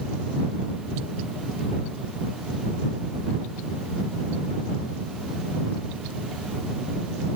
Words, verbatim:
(no speech)